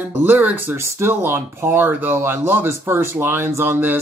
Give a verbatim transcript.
The lyrics are still on par though. I love his first lines on this.